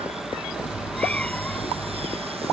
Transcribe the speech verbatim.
(no speech)